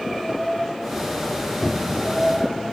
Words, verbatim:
(no speech)